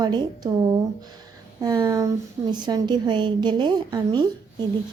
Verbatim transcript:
করে। তো মিশ্রণটি হয়ে গেলে আমি এদিকে